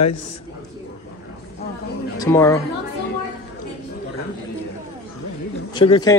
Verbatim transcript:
Guys, tomorrow. Sugar cane.